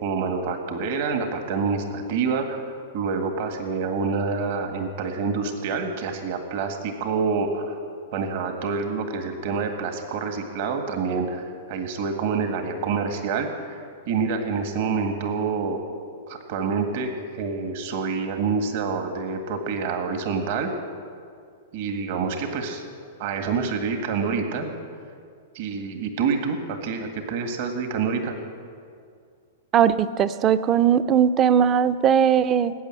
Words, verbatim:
como manufacturera, en la parte administrativa. Luego pasé a una empresa industrial que hacía plástico, manejaba todo lo que es el tema de plástico reciclado. También ahí estuve como en el área comercial. Y mira, en este momento, actualmente, eh, soy administrador de propiedad horizontal. Y digamos que pues a eso me estoy dedicando ahorita. ¿Y, y tú, y tú? ¿A qué, a qué te estás dedicando ahorita? Ahorita estoy con un tema de